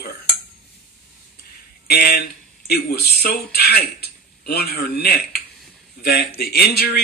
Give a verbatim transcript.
her. And it was so tight on her neck that the injury